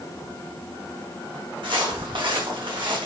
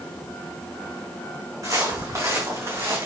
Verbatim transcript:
(no speech)